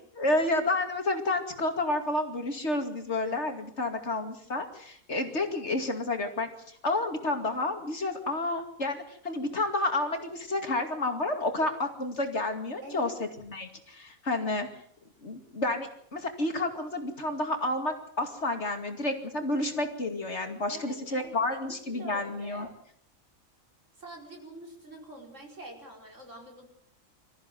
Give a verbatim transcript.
Eee, ya da, hani, mesela bir tane çikolata var falan, bölüşüyoruz biz böyle, hani, bir tane kalmışsa. Eee, diyor ki eşim mesela Gökberk, "Alalım bir tane daha." Biz şöyle, "A!" Yani, hani, bir tane daha almak gibi bir seçenek her zaman var ama o kadar aklımıza gelmiyor ki o Evet. seçenek. Hani, yani, mesela ilk aklımıza bir tane daha almak asla gelmiyor. Direkt mesela bölüşmek geliyor yani. Başka bir Evet, seçenek benimki de varmış gibi hiç gelmiyor. öyle. Sadece bunun üstüne konuluyor. Ben şey tamam hani o zaman biz bu